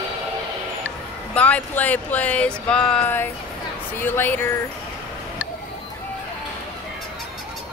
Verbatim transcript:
Bye, play plays. Bye. See you later.